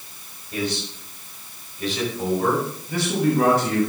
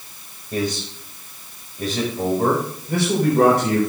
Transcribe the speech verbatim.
Is, is it over? This will be brought to you